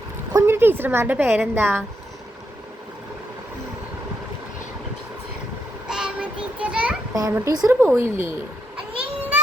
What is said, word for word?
കുഞ്ഞിൻ്റെ ടീച്ചർമാരുടെ പേരെന്താ? പേമ ടീച്ചർ പോയില്ലേ?